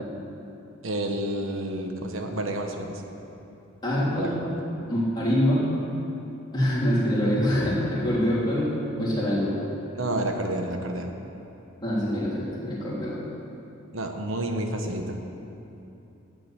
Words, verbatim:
El, ¿cómo se llama? María Amazonas. Ah, ¿cuál? Marimba. Es que ya lo había acordeo, pero. O charango. No, el acordeón, el acordeón. Ah, sí, en efecto, el acordeón. No, muy, muy facilito.